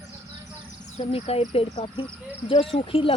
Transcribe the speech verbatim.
समीका ये पेड़ काफ़ी जो सूखी